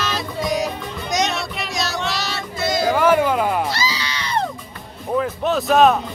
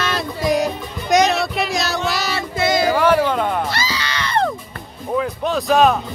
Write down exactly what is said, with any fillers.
pero que me aguante. ¡Qué bárbara! ¡Oh, esposa!